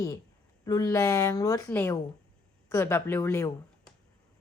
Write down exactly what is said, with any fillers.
รุนแรงรวดเร็วเกิดแบบเร็ว